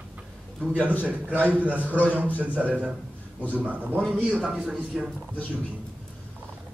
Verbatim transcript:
Tu wianuszek kraju, które nas chronią przed zalewem muzułmanów. Bo oni nie idą tam, gdzie są niskie zasiłki.